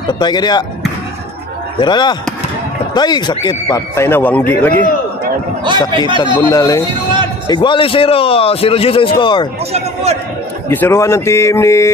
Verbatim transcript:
Patay ka dia. Tira na. Patay. Sakit. Patay na. Wanggi lagi. Sakit tagbunal eh. Iguali zero. Zero Jason score. Gisiruhan ng team ni